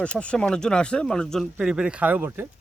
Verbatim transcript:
সবসময় মানুষজন আসে, মানুষজন পেরি পেরি খায়ও বটে।